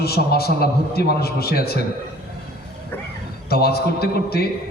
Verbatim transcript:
সব মাশাআল্লাহ ভর্তি মানুষ বসে আছেন। তো ওয়াজ করতে করতে